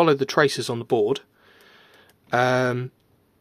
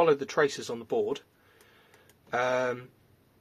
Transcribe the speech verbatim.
follow the traces on the board. Um,